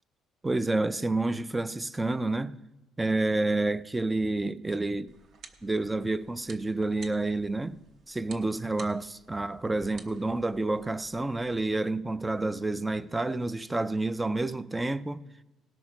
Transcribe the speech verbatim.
Pois é, esse monge franciscano, né? É, que ele, ele, Deus havia concedido ali a ele, né? Segundo os relatos, a, por exemplo, o dom da bilocação, né? Ele era encontrado às vezes na Itália e nos Estados Unidos ao mesmo tempo.